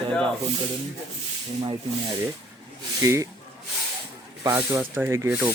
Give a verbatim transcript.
दाखवूनकडून ही माहिती मिळाली की पाच वाजता हे गेट ओपन